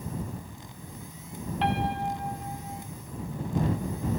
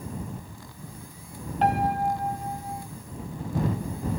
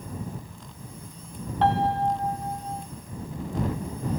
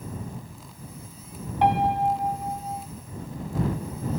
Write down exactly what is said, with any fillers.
(no speech)